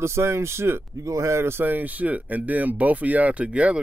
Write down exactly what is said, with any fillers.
the same shit. You gonna have the same shit. And then both of y'all together